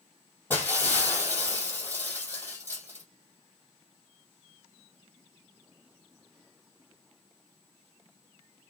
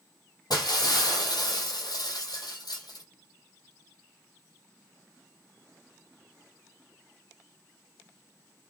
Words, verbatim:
(no speech)